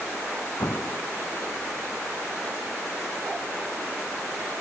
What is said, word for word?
(no speech)